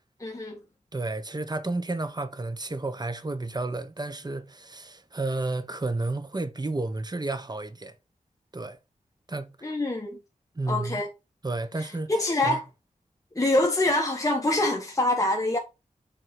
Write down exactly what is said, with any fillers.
嗯哼，对，其实它冬天的话，可能气候还是会比较冷，但是，呃，可能会比我们这里要好一点。对，但嗯嗯，，OK，对，但是听起来旅游资源好像不是很发达的样。